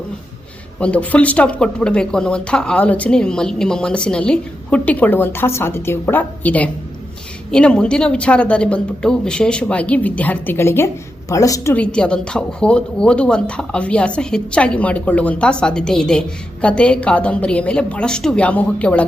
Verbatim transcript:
ಒಂದು full stop ಕೊಟ್ಬಿಡಬೇಕು ಅನ್ನುವಂಥ ಆಲೋಚನೆ ನಿಮ್ಮಲ್ಲಿ ನಿಮ್ಮ ಮನಸ್ಸಿನಲ್ಲಿ ಹುಟ್ಟಿಕೊಳ್ಳುವಂತಹ ಸಾಧ್ಯತೆಯೂ ಕೂಡ ಇದೆ. ಇನ್ನು ಮುಂದಿನ ವಿಚಾರಧಾರೆ ಬಂದ್ಬಿಟ್ಟು ವಿಶೇಷವಾಗಿ ವಿದ್ಯಾರ್ಥಿಗಳಿಗೆ ಬಹಳಷ್ಟು ರೀತಿಯಾದಂಥ ಓದ್ ಓದುವಂಥ ಹವ್ಯಾಸ ಹೆಚ್ಚಾಗಿ ಮಾಡಿಕೊಳ್ಳುವಂಥ ಸಾಧ್ಯತೆ ಇದೆ. ಕತೆ ಕಾದಂಬರಿಯ ಮೇಲೆ ಬಹಳಷ್ಟು ವ್ಯಾಮೋಹಕ್ಕೆ ಒಳಗ